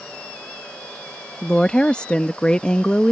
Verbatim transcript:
Lord Harriston, the great Anglo